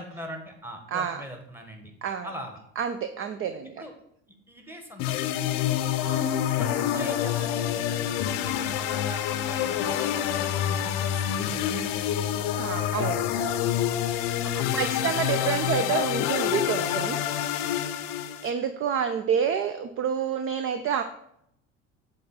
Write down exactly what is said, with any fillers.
వెళ్తున్నారంటే ఆ! ఆ! వర్క్ మీద వెళ్తున్నానండి. ఆ! అలా అలా. అంతే. అంతేనండి. ఇప్పుడు ఇ ఇదే ఆ! అవును. ఖచ్చితంగా డిఫరెన్స్ అయితే ఉంటుంది కొంచెం. ఎందుకు అంటే ఇప్పుడు నేనైతే అక్